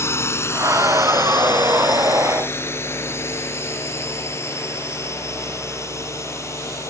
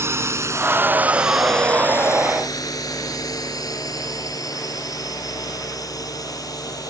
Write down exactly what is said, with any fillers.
(no speech)